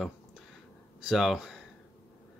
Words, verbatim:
So